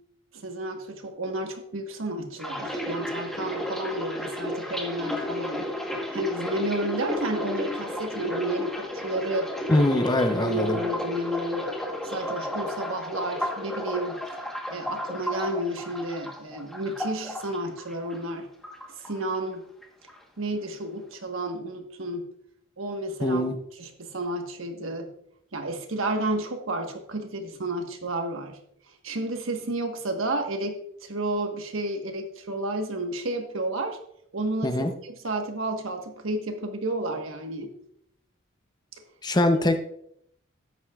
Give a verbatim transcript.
Sezen Aksu çok onlar çok büyük sanatçılar. Demet Akalın falan böyle Sertab Erener falan. Hani dinlemiyorum derken onları kastetmiyorum. Yeni popçuları Hımm, aynen anladım. dinliyorum. Mesela Coşkun Sabahlar, ne bileyim, eee, aklıma gelmiyor şimdi. Eee, müthiş sanatçılar onlar. Sinan, neydi şu ud çalan, unuttum. O mesela Hımm. müthiş bir sanatçıydı. Ya eskilerden çok var, çok kaliteli sanatçılar var. Şimdi sesin yoksa da elektro bir şey, electrolyzer mı bir şey yapıyorlar. Hı Onunla sesini hı. yükseltip alçaltıp kayıt yapabiliyorlar yani. Şu an tek